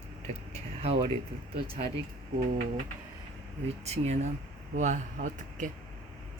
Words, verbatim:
이렇게 하월이도 또 잘 있고, 위층에는 와 어떡해